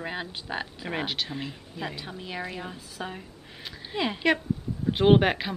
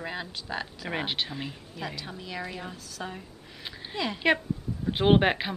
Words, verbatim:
around that around uh, your tummy, yeah. that tummy area. Yeah. So, yeah. Yep. It's all about comfort.